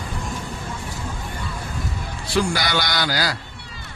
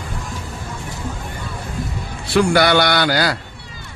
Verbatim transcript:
ซุ่มดาราเนี่ย